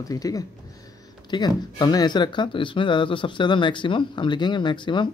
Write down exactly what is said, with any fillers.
होती है। ठीक है ठीक है तो हमने ऐसे रखा, तो इसमें ज़्यादा तो सबसे ज़्यादा मैक्सिमम हम लिखेंगे मैक्सिमम